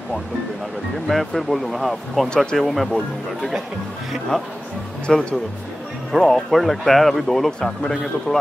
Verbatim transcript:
Quantum देना करके, मैं फिर बोल दूँगा हाँ कौन सा चाहिए वो मैं बोल दूँगा, ठीक है। हाँ चलो चलो, थोड़ा ऑकवर्ड लगता है यार, अभी दो लोग साथ में रहेंगे तो थोड़ा